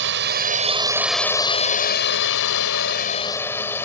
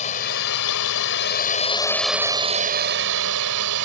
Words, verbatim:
(no speech)